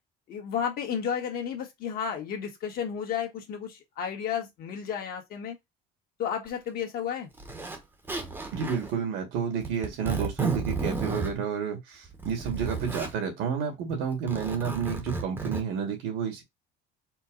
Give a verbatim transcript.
इ वहाँ पे एन्जॉय करने नहीं बस कि हाँ, ये डिस्कशन हो जाए, कुछ न कुछ आइडियाज़ मिल जाएँ यहाँ से हमें। तो आपके साथ कभी ऐसा हुआ है? जी, बिल्कुल, मैं तो देखिए ऐसे ना दोस्तों से देखिए कैफ़े वग़ैरह और ये सब जगह पे जाता रहता हूँ। मैं आपको बताऊँ कि मैंने ना अपनी एक जो कंपनी है ना देखिए वो इस